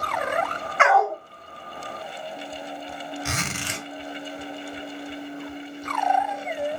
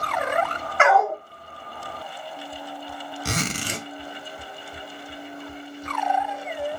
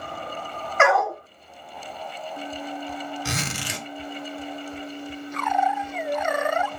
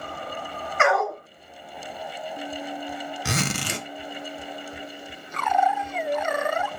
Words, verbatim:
(no speech)